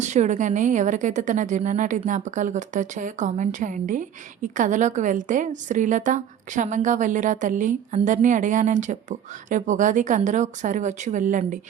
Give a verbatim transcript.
చూడగానే ఎవరికైతే తన చిన్ననాటి జ్ఞాపకాలు గుర్తొచ్చాయో కామెంట్ చేయండి. ఈ కథలోకి వెళ్తే, శ్రీలత క్షమంగా వెళ్ళిరా తల్లి, అందరినీ అడిగానని చెప్పు, రేపు ఉగాదికి అందరూ ఒకసారి వచ్చి వెళ్ళండి.